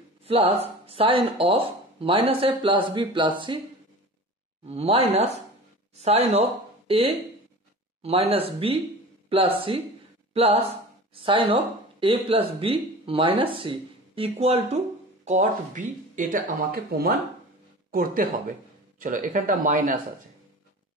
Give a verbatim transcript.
plus sine of minus a plus b plus c minus sine of a minus b plus c plus sine of a plus b minus c equal to cot b এটা আমাকে প্রমাণ করতে হবে। চলো এখানটা minus আছে